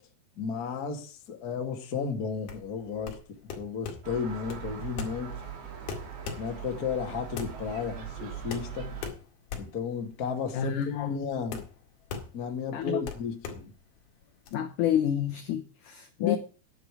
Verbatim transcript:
Mas é um som bom, eu gosto, eu gostei muito, ouvi muito. Na época que eu era rato de praia, surfista, então estava sempre na Ah, minha, na minha tá no- playlist. na playlist. De-